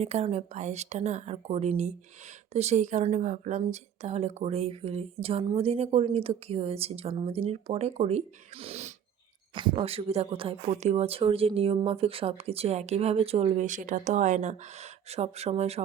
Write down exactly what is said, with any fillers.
এর কারণে পায়েসটা না আর করিনি। তো সেই কারণে ভাবলাম যে তাহলে করেই ফেলি। জন্মদিনে করিনি তো কী হয়েছে, জন্মদিনের পরে করি, অসুবিধা কোথায়। প্রতি বছর যে নিয়মমাফিক সব কিছু একইভাবে চলবে সেটা তো হয় না, সব সময় সব